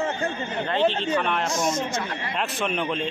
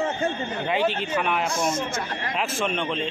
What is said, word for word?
রায়দিঘি থানা এখন এক শূন্য গোলে